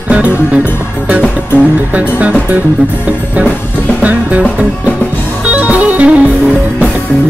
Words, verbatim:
(no speech)